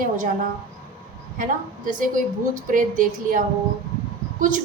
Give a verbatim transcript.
हो जाना, है ना, जैसे कोई भूत प्रेत देख लिया हो, कुछ